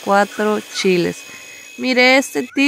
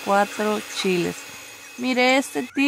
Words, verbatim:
cuatro chiles. Mire, este tipo